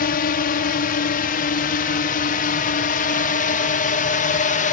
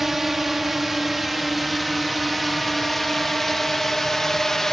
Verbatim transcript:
(no speech)